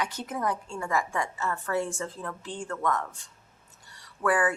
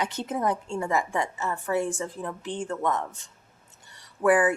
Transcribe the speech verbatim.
I keep getting like, you know, that, that uh, phrase of, you know, be the love, where